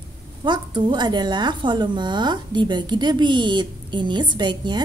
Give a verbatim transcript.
Waktu adalah volume dibagi debit. Ini sebaiknya